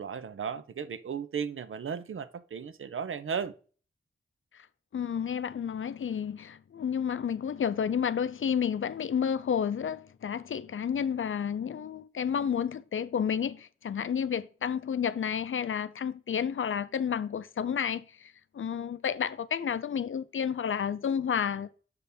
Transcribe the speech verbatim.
lõi rồi đó, thì cái việc ưu tiên nè và lên kế hoạch phát triển nó sẽ rõ ràng hơn. Ừm, nghe bạn nói thì nhưng mà mình cũng hiểu rồi, nhưng mà đôi khi mình vẫn bị mơ hồ giữa giá trị cá nhân và những cái mong muốn thực tế của mình ấy, chẳng hạn như việc tăng thu nhập này, hay là thăng tiến hoặc là cân bằng cuộc sống này. Ừm, vậy bạn có cách nào giúp mình ưu tiên hoặc là dung hòa